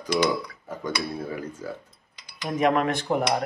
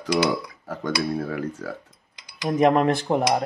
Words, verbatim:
acqua demineralizzata. Andiamo a mescolare.